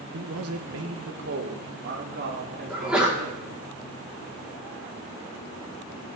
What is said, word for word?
Who was it made the call? Our God has